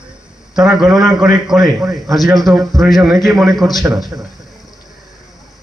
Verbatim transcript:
তারা গণনা করে করে আজকাল তো প্রয়োজন নাকি মনে করছে না।